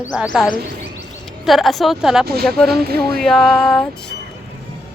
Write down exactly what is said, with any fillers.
कारण तर असं चला पूजा करून घेऊया.